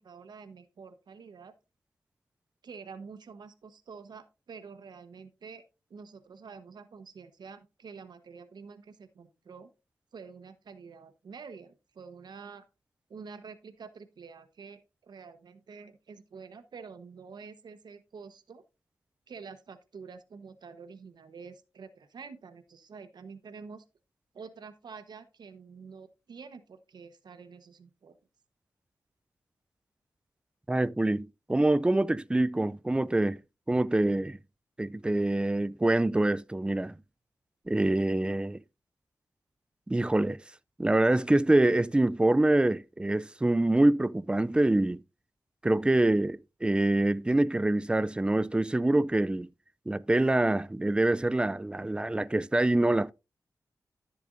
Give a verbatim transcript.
dado la de mejor calidad, que era mucho más costosa, pero realmente nosotros sabemos a conciencia que la materia prima que se compró fue de una calidad media, fue una, una réplica triple A que realmente es buena, pero no es ese costo que las facturas como tal originales representan. Entonces ahí también tenemos otra falla que no tiene por qué estar en esos informes. Ay, Juli, ¿cómo, cómo te explico? ¿Cómo te, cómo te, te, te cuento esto? Mira, eh, híjoles, la verdad es que este, este informe es un- muy preocupante y creo que eh, tiene que revisarse, ¿no? Estoy seguro que el- la tela de- debe ser la, la, la, la que está ahí, ¿no? La